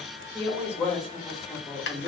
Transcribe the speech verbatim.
He always was the most careful and